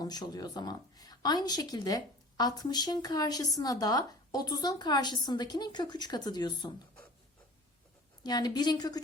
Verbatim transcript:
olmuş oluyor o zaman. Aynı şekilde altmışın karşısına da otuzun karşısındakinin kök üç katı diyorsun. Yani birin kök üç